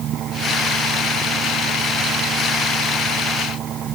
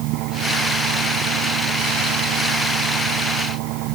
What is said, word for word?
(no speech)